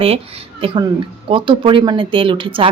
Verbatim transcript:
দেখুন কত পরিমাণে তেল উঠেছে।